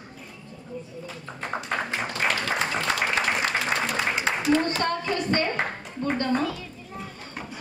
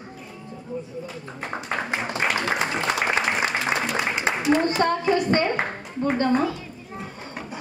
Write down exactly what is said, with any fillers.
Musa Köse burada mı?